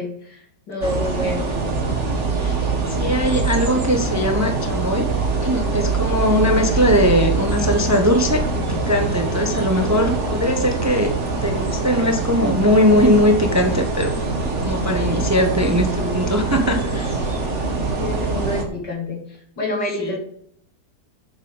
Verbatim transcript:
No, bueno. Sí hay algo que se llama chamoy, es como una mezcla de una salsa dulce y picante, entonces a lo mejor podría ser que te guste, no es como muy muy muy picante, pero como para iniciarte en este punto. No es picante. Bueno, Meli, Sí. te